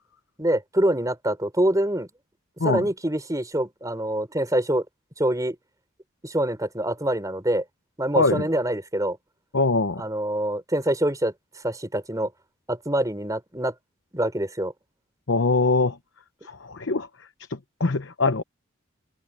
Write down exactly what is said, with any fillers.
で、プロになった後、当然、さらはい。に厳しいしょあの、天才しょ将棋少年たちの集まりなので、ま、もうはい。少年ではないですけど、ああの、天才将棋者さしたちの集まりにななるわけですよ。ああ、それはちょっとごめんなさい、あの